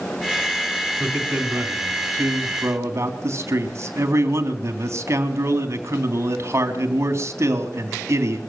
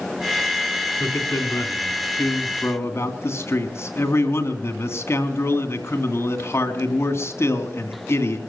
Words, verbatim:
Look at them running to and fro about the streets, every one of them a scoundrel and a criminal at heart, and worse still, an idiot.